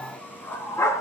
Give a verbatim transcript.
(no speech)